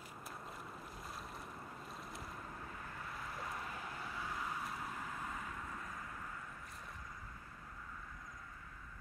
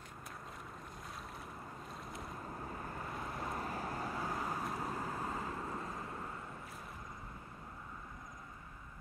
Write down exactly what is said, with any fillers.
(no speech)